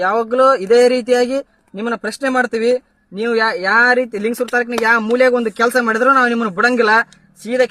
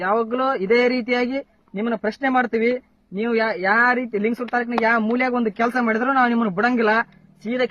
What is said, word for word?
ಯಾವಾಗ್ಲೂ ಇದೇ ರೀತಿಯಾಗಿ ನಿಮ್ಮನ್ನ ಪ್ರಶ್ನೆ ಮಾಡ್ತೀವಿ. ನೀವು ಯಾವ ರೀತಿ ಲಿಂಗಸೂರು ತಾಲೂಕಿನ ಯಾವ ಮೂಲೆಯಾಗ ಒಂದು ಕೆಲಸ ಮಾಡಿದ್ರು ನಾವು ನಿಮ್ಮನ್ನ ಬಿಡಂಗಿಲ್ಲ. ಸೀದಾ